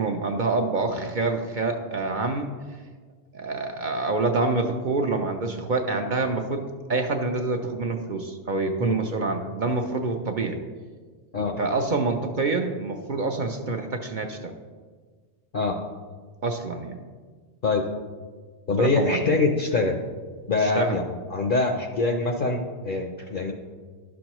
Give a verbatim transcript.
عندها اب اخ خال خال آه، عم، آه، اولاد عم ذكور. لو ما عندهاش اخوات يعني عندها المفروض اي حد من ده تقدر تاخد منه فلوس او يكون مسؤول عنها، ده المفروض والطبيعي. اه. فاصلا منطقيا المفروض اصلا الست ما تحتاجش انها تشتغل اه. اصلا يعني. طيب. طب ده رقم هي واحد. احتاجت تشتغل بقى، تشتغل. يعني عندها احتياج مثلا، آه، يعني